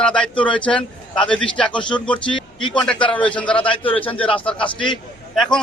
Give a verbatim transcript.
যারা দায়িত্ব রয়েছেন তাদের দৃষ্টি আকর্ষণ করছি, কি কন্ট্রাক্টর রয়েছেন যারা দায়িত্ব রয়েছেন যে রাস্তার কাজটি এখন